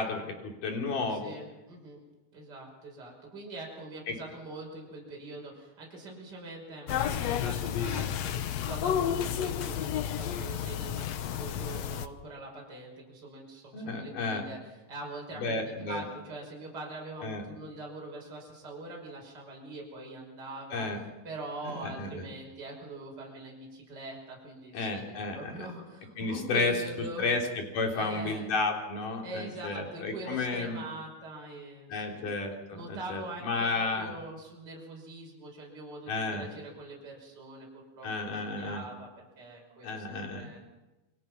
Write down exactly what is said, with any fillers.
Perché tutto è Sì, nuovo. mh-mh. Esatto, esatto. Quindi ecco, mi ha E pesato molto in quel periodo, anche semplicemente Ciao quando Oh, mi si appunto non avevo ancora la patente, in questo momento sto Eh, sulle guide eh. e a volte era Beh, beh. complicato, cioè se mio padre aveva un Eh. turno di lavoro verso la stessa ora mi lasciava lì e poi andava, Eh. però Eh, eh, eh. altrimenti ecco dovevo farmela in bicicletta, quindi sì, Eh, era eh, proprio eh. E quindi un stress su periodo stress che poi fa un build eh, up, no, eh esatto, certo. in E cui ero come stremata e Eh sì, certo, eh notavo certo. anche Ma proprio sul nervosismo, cioè il mio modo di Eh. interagire con le persone Eh, purtroppo eh, eh. cambiava perché ecco ero Eh, eh, sempre eh.